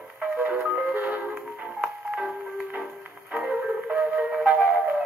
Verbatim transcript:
(no speech)